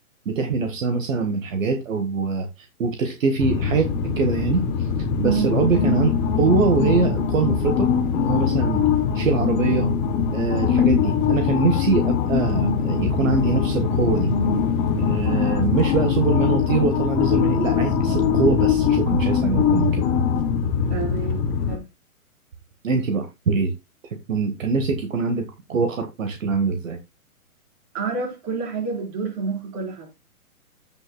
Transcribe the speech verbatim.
بتحمي نفسها مثلًا من حاجات أو وبتختفي حاجات كده يعني، بس الأب كان عنده قوة وهي القوة المفرطة، إن هو مثلًا يشيل عربية آآ الحاجات دي، أنا كان نفسي أبقى يكون عندي نفس القوة دي، آآ مش بقى سوبرمان وأطير وأطلّع ليزر من لأ أنا عايز بس القوة بس شكرًا مش عايز حاجة أكتر من كده. تمام، حلو. أنتِ بقى قولي لي، تكون كان نفسِك يكون عندِك قوة خارقة شكلها عامل إزاي؟ أعرف كل حاجة بتدور في مُخ كل حد.